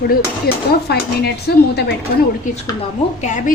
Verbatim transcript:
ఇప్పుడు ఒక five minutes మూత పెట్టుకొని ఉడికించుకుందాము. క్యాబేజ్